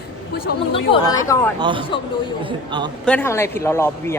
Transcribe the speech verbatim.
ผู้ชมมึงต้องโกรธอะไรก่อนผู้ชมดูอยู่อ๋อเพื่อนทำอะไรผิดเรารอเบีย